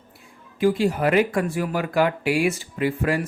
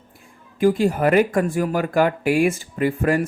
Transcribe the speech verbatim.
क्योंकि हर एक कंज्यूमर का टेस्ट, प्रेफरेंस